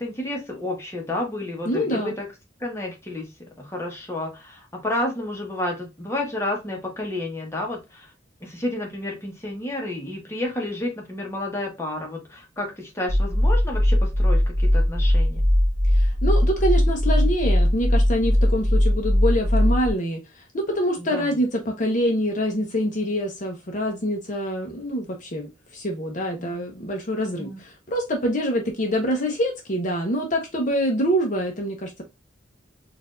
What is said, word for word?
интересы общие, да, были, вот, и Ну и вы да. так сконнектились э, хорошо. А по-разному же бывает. Вот бывают же разные поколения, да, вот соседи, например, пенсионеры, и приехали жить, например, молодая пара. Вот как ты считаешь, возможно вообще построить какие-то отношения? Ну, тут, конечно, сложнее. Мне кажется, они в таком случае будут более формальные. Ну, потому что Да, разница поколений, разница интересов, разница, ну, вообще всего, да, это большой разрыв. м, Просто поддерживать такие добрососедские, да, но так, чтобы дружба, это, мне кажется,